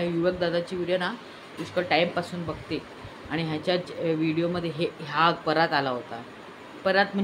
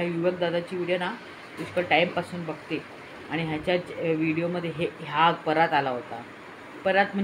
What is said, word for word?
युवक दादाची व्हिडिओ ना इसको टाईमपासून बघते आणि ह्याच्या व्हिडिओमध्ये हे हा परत आला होता. परत